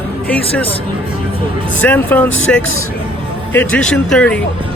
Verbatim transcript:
Asus Zenfone six Edition thirty